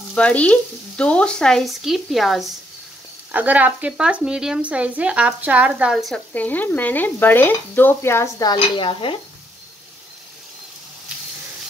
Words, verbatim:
बड़ी दो साइज की प्याज। अगर आपके पास मीडियम साइज है आप चार डाल सकते हैं, मैंने बड़े दो प्याज डाल लिया है।